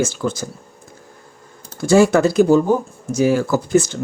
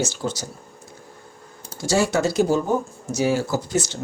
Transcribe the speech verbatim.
Paste করছেন। তো যাই হোক, তাদেরকে বলবো যে কপি পেস্ট